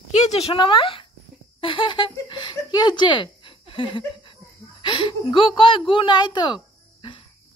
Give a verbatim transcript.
কি হচ্ছে সোনামা? কি হচ্ছে? গু কয় গু নাই তো।